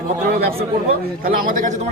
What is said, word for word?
ভদ্রভাবে ব্যবসা করবো, তাহলে আমাদের কাছে তোমার